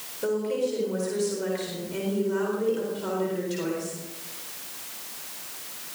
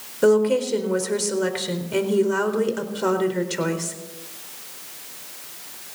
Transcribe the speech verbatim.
The location was her selection, and he loudly applauded her choice.